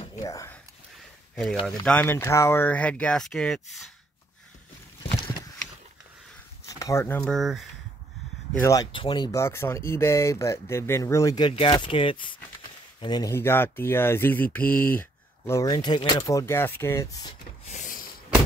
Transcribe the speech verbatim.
Yeah. Here they are, the Diamond Tower head gaskets. It's part number. These are like twenty bucks on eBay, but they've been really good gaskets. And then he got the uh, Z Z P lower intake manifold gaskets.